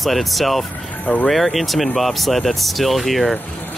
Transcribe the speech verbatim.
sled itself, a rare Intamin bobsled that's still here.